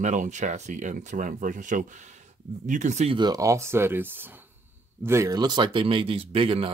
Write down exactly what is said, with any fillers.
metal and chassis and ceramic version. So you can see the offset is there. It looks like they made these big enough